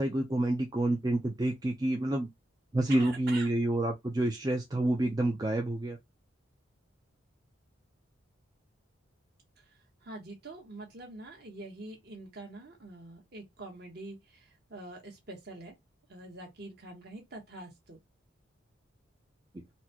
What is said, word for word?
है कोई comedy content देख के कि मतलब हँसी रुक ही नहीं रही और आपको जो स्ट्रेस था वो भी एकदम गायब हो गया? हाँ जी, तो मतलब ना यही इनका ना अ, एक कॉमेडी अ, स्पेशल है, अ, जाकिर खान का ही तथास्तु।